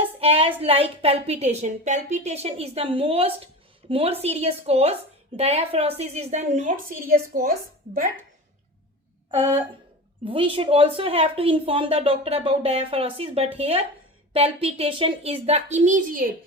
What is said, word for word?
as like palpitation. Palpitation is the most more serious cause. Diaphoresis is the not serious cause, but uh, we should also have to inform the doctor about diaphoresis. But here palpitation is the immediate